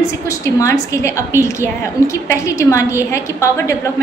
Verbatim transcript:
से कुछ डिमांड्स के लिए अपील किया है। उनकी पहली डिमांड ये है कि पावर डेवलपमेंट